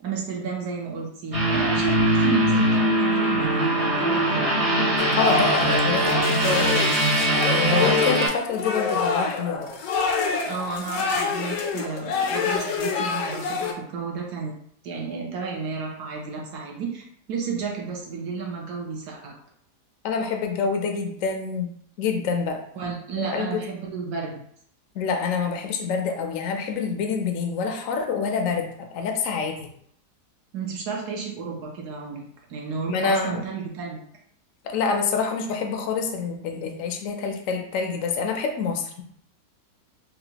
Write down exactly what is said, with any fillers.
أمستردام زي ما قُلتِ آه، الفترة دي برضه آه، أنا أعرف الجو ده كانت يعني تمام هي رايحة عادي، لابسة عادي، لبست جاكيت بس بالليل لمّا الجو بيسقّع. أنا باحب الجو ده جدًا، جدًا بقى، و لأ، أنا وقلبي باحب البرد. لأ، أنا ما باحبش البرد أوي، يعني أنا باحب ال بين البنين ولا حَر ولا برد، أبقى لابسة عادي. أنتِ مش هتعرفي تعيشي في أوروبا كده عمرِك، لإن ما أوروبا أصلًا أنا تلج، تلج. لأ، أنا الصراحة مش باحب خالص ال ال العيش اللي هي تلج، تلج، تلج بس، أنا باحب مصر.